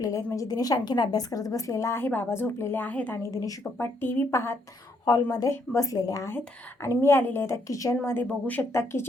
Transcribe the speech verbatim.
झोपलेले आहेत, म्हणजे दिनेश आणखीन अभ्यास करत बसलेला आहे, बाबा झोपलेले आहेत आणि दिनेश पप्पा टी व्ही पाहत हॉलमध्ये बसलेले आहेत. आणि मी आलेले आहे त्या किचनमध्ये. बघू शकता किचन